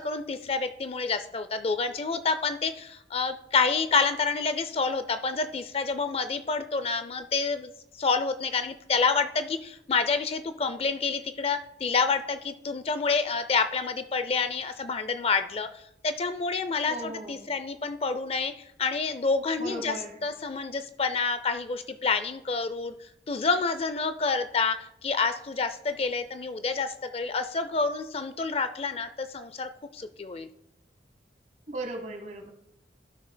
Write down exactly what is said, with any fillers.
करून तिसऱ्या व्यक्तीमुळे जास्त होतात. दोघांचे होतात पण ते काही कालांतराने लगेच सॉल्व्ह होतात. पण जर तिसरा जेव्हा मध्ये पडतो ना मग ते सॉल्व्ह होत नाही, कारण की त्याला वाटतं की माझ्याविषयी तू कंप्लेंट केली तिकडं, तिला वाटतं की तुमच्यामुळे ते आपल्यामध्ये पडले आणि असं भांडण वाढलं. त्याच्यामुळे मला असं वाटतं हो. तिसऱ्यांनी पण पडू नये आणि दोघांनी बरोबर. जास्त समंजसपणा काही गोष्टी प्लॅनिंग करून तुझं माझं न करता की आज तू जास्त केलंय तर मी उद्या जास्त करेल असं करून समतोल राखला ना तर संसार खूप सुखी होईल. बरोबर, बरोबर.